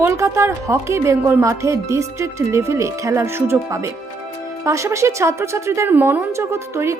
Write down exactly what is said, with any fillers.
কলকাতার হকি বেঙ্গল মাঠে ডিস্ট্রিক্ট লেভেলে খেলার সুযোগ পাবে। পাশাপাশি ছাত্রছাত্রীদের মনন জগৎ তৈরি